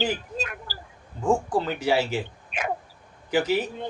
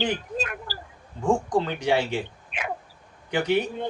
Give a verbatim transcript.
भूख को मिट जाएंगे, क्योंकि